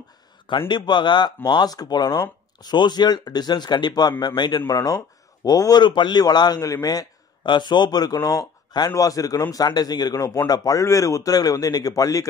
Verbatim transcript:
கண்டிப்பாக மாஸ்க் போடணும், social distance கண்டிப்பாக மெயின்டைன் பண்ணணும். ஒவ்வொரு பள்ளி வளாகங்களிலுமே சோப்பு இருக்கணும், ஹேண்ட் வாஷ் இருக்கணும், சானிடைசிங் இருக்கணும் போன்ற பல்வேறு உத்தரவுகளை வந்து இன்னைக்கு பள்ளி